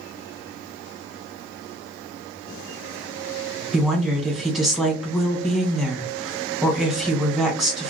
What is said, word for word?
He wondered if he disliked Will being there, or if he were vexed to